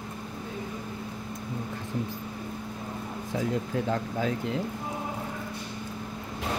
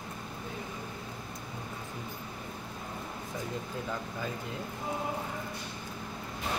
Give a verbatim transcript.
가슴살 옆에 날, 날개